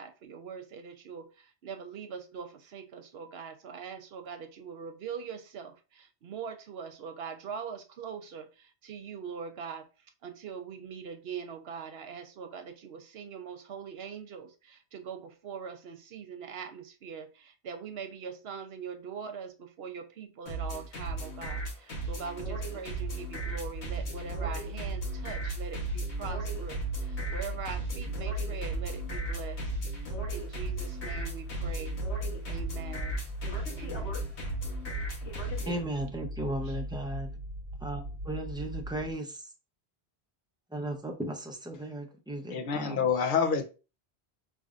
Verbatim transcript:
God, for your word say that you'll never leave us nor forsake us, Lord God. So I ask, Lord God, that you will reveal yourself more to us, Lord God. Draw us closer to you, Lord God, until we meet again, oh God. I ask, Lord God, that you will send your most holy angels to go before us and season the atmosphere, that we may be your sons and your daughters before your people at all time, oh God. Lord God, we just praise you and give you glory. Let whatever our hands touch, let it be prosperous. Wherever our feet may tread, let it be blessed. In Jesus' name we pray. Amen. Amen. Thank you, woman of God. Uh, we're going to do the grace. I don't know if Apostle's still there. You can, Amen. Um, no, I have it.